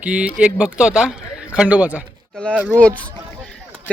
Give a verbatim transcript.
की एक भक्त होता खंडोबाचा, त्याला रोज